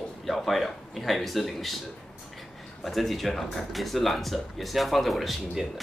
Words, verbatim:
咬坏了，你还以为是零食。把整体卷好看，也是蓝色，也是要放在我的新店的。